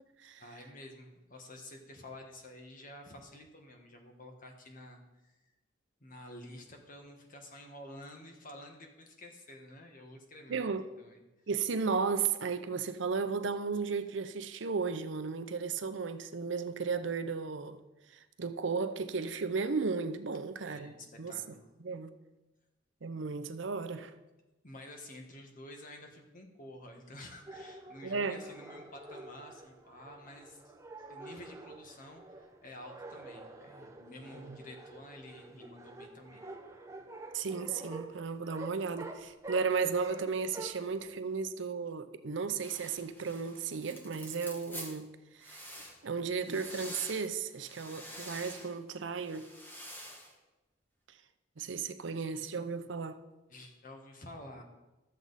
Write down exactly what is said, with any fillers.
Ah, é mesmo. Nossa, você ter falado isso aí já facilitou mesmo. Já vou colocar aqui na, na lista para eu não ficar só enrolando e falando e depois esquecendo, né? Eu vou escrevendo aqui Viu? também. Esse Nós aí que você falou, eu vou dar um jeito de assistir hoje, mano. Me interessou muito, sendo o mesmo criador do, do Corra, porque aquele filme é muito bom, É, cara. Nossa, espetáculo. é muito da hora. Mas assim, entre os dois eu ainda fico com Corra. Então, não jogue assim no É. mesmo patamar, assim, pá, mas nível de produção é alto também. É, o mesmo diretor, né, ele, ele mandou bem também. Sim, sim, eu vou dar uma olhada. Quando eu era mais nova, eu também assistia muito filmes do. Não sei se é assim que pronuncia, mas é um, é um diretor francês, acho que é o Lars von Trier. Não sei se você conhece, já ouviu falar. Já ouvi falar.